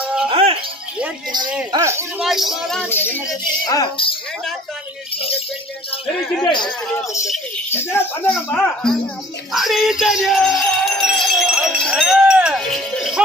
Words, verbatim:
பண்ணணுமா